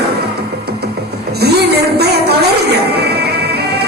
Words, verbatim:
ഈ നിർഭയ തളരില്ല.